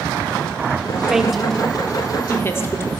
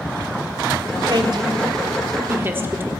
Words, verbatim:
Thank you. Yes.